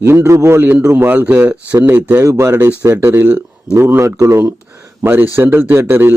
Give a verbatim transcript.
இன்று போல் என்றும் வாழ்க. சென்னை தேவி பாரடைஸ் தியேட்டரில் நூறு நாட்களும், மாதிரி சென்ட்ரல் தியேட்டரில்